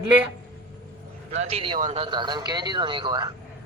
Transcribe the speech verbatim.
એટલે નથી દેવાનું થતા, તમે કહી દીધું ને એકવાર.